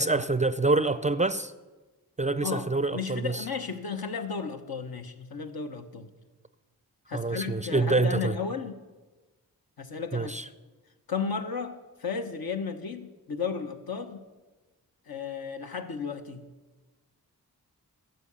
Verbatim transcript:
نسأل في في دوري الأبطال بس؟ إيه رأيك نسأل في اه دوري مش في الأبطال د... بس؟ ماشي في د... نخليها في دوري الابطال، ماشي نخليها في دوري الابطال. خلاص هسألك ماشي، ابدأ هبدأ أنت انا طيب. الاول. هسألك انا ماشي. كم مرة فاز ريال مدريد بدوري الابطال آه لحد دلوقتي؟